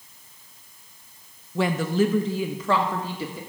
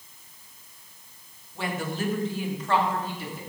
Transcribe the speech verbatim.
When the liberty and property defend